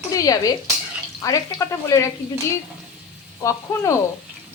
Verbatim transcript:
পুড়ে যাবে। আর একটা কথা বলে রাখি, যদি কখনো